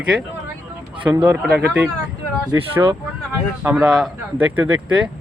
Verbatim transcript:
থেকে সুন্দর প্রাকৃতিক দৃশ্য আমরা দেখতে দেখতে